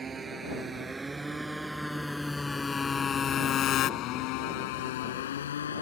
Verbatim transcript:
(no speech)